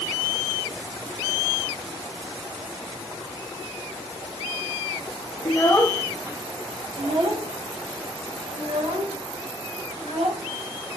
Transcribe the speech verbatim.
No. No. No.